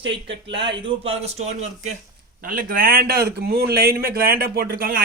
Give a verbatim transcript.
Straight கட்டில் இதுவும் பாருங்கள் ஸ்டோன் ஒர்க்கு நல்ல கிராண்டாக இருக்குது. மூணு லைனுமே கிராண்டாக போட்டிருக்காங்க.